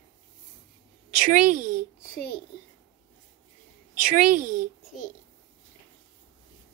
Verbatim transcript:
Tree. Tree. Tree. Tree.